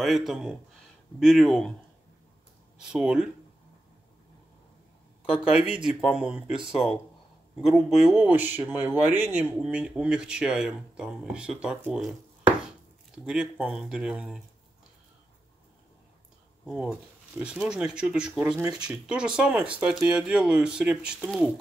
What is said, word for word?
Поэтому берем соль, как Овидий, по-моему, писал, грубые овощи мы вареньем умягчаем, там и все такое. Это грек, по-моему, древний. Вот. То есть нужно их чуточку размягчить. То же самое, кстати, я делаю с репчатым луком.